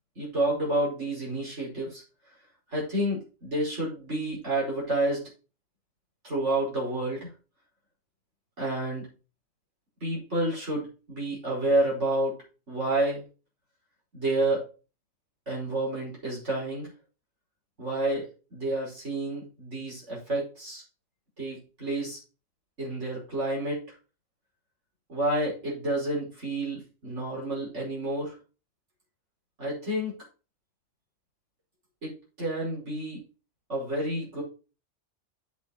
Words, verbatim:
You talked about these initiatives. I think they should be advertised throughout the world, and people should be aware about why their environment is dying, why they are seeing these effects take place in their climate, why it doesn't feel normal anymore. I think it can be a very good